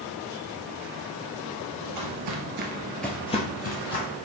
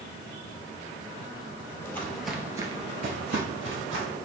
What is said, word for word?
(no speech)